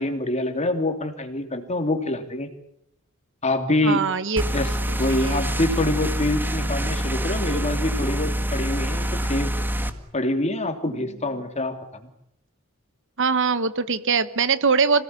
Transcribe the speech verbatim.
Game बढ़िया लग रहा है, वो अपन फाइनल करते हैं और वो खिला देंगे। आप भी हाँ ये तो यस वही, आप भी थोड़ी बहुत रील्स निकालना शुरू करें, मेरे पास भी थोड़ी बहुत पड़ी हुई है तो सेव पड़ी हुई है, आपको भेजता हूँ मैं, फिर आप बताना। हाँ हाँ वो तो ठीक है, मैंने थोड़े बहुत